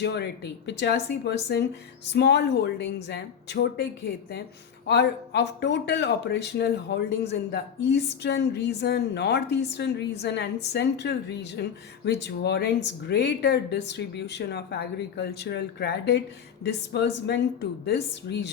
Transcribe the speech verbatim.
Majority पचासी percent small holdings हैं, छोटे खेत हैं, और of total operational holdings in the eastern region, north eastern region and central region which warrants greater distribution of agricultural credit disbursement to this region.